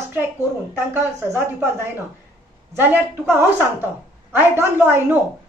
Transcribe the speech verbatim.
track करून तांकां सजा दिवपाक जायना जाल्यार तुका हांव सांगता I done law I know